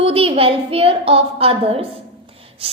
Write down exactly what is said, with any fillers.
to the welfare of others.